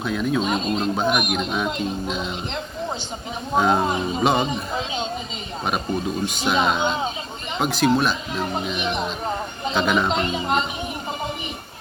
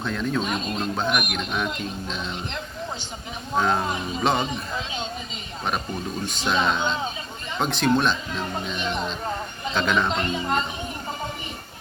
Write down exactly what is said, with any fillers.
Kaya ninyo yung unang bahagi ng aking uh, uh, vlog para po doon sa pagsimula ng uh, kaganapang ito.